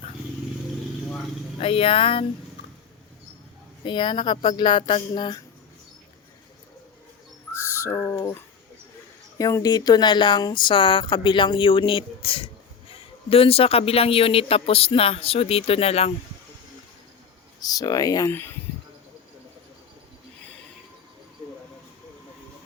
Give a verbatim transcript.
Ayan. Ayan, nakapaglatag na. So, yung dito na lang sa kabilang unit. Doon sa kabilang unit tapos na. So, dito na lang. So, ayan.